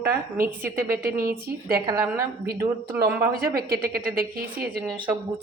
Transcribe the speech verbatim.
ওটা মিক্সিতে বেটে নিয়েছি, দেখালাম না, ভিডিও তো লম্বা হয়ে যাবে, কেটে কেটে দেখিয়েছি, এই জন্য সব গুছিয়ে